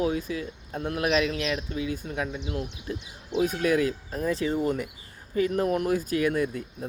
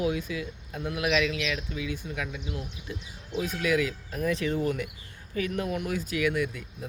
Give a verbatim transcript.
Voice അന്നുള്ള കാര്യങ്ങൾ ഞാൻ എടുത്ത് വീഡിയോസിന് കണ്ടൻറ്റ് നോക്കിയിട്ട് വോയിസ് ക്ലിയർ ചെയ്യും. അങ്ങനെ ചെയ്തു പോകുന്നത്. അപ്പോൾ ഇന്ന് ഓൺ വോയിസ് ചെയ്യാമെന്ന് കരുതി.